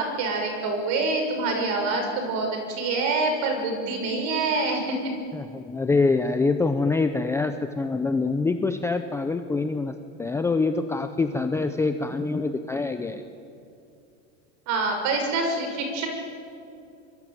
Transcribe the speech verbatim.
प्यारे कौवे, तुम्हारी आवाज तो बहुत अच्छी है पर बुद्धि नहीं है। अरे यार, ये तो होना ही था यार सच में। मतलब लोमड़ी को शायद पागल कोई नहीं बना सकता यार, और ये तो काफी ज्यादा ऐसे कहानियों में दिखाया गया है। हाँ, पर इसका शि- शिक्षण